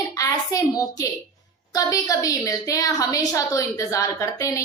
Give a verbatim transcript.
ऐसे मौके कभी कभी मिलते हैं, हमेशा तो इंतजार करते नहीं।